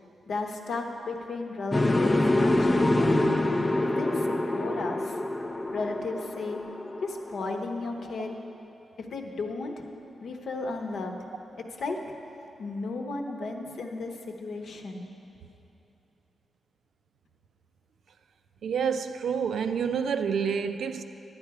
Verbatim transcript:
They are stuck between relatives and if they support us, relatives say, "You're spoiling your kid." If they don't, we feel unloved. It's like no one wins in this situation. Yes, true. And you know the relatives